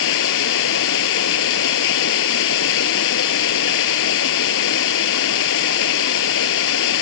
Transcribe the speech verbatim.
(no speech)